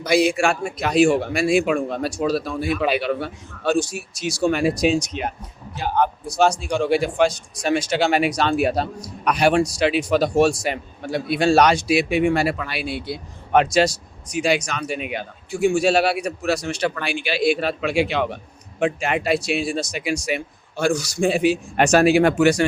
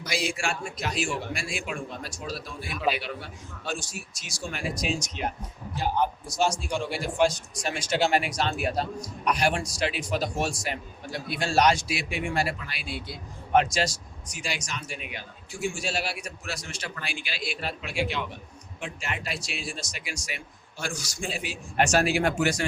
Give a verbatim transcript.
भाई एक रात में क्या ही होगा, मैं नहीं पढ़ूंगा, मैं छोड़ देता हूँ, नहीं पढ़ाई करूँगा। और उसी चीज़ को मैंने चेंज किया। क्या आप विश्वास नहीं करोगे, जब फर्स्ट सेमेस्टर का मैंने एग्ज़ाम दिया था, I haven't studied for the whole same, मतलब इवन लास्ट डे पे भी मैंने पढ़ाई नहीं की और जस्ट सीधा एग्ज़ाम देने गया था, क्योंकि मुझे लगा कि जब पूरा सेमेस्टर पढ़ाई नहीं किया, एक रात पढ़ के क्या होगा। But that I change in the second same. और उसमें भी ऐसा नहीं कि मैं पूरे